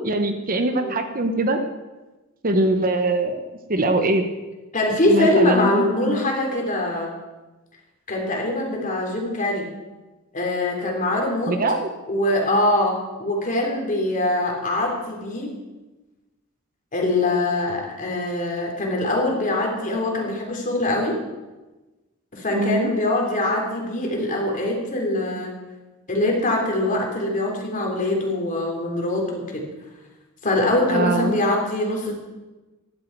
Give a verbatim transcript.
يعني كأني بتحكم كده في ال في الأوقات كان في فيلم مثلا. معمول حاجة كده، كان تقريبا بتاع جيم كاري. آه كان معاه ريموت، بجد. وآه وكان بيعدي بيه ال آه كان الأول بيعدي، هو كان بيحب الشغل قوي، فكان مم. بيقعد يعدي بيه الأوقات ال- اللي هي بتاعت الوقت اللي بيقعد فيه مع ولاده و- ومراته وكده. فالأول كان مثلا اه. بيعدي نص